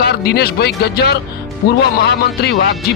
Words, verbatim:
પત્રકાર દિનેશભાઈ ગજ્જર, પૂર્વ મહામંત્રી વાઘજી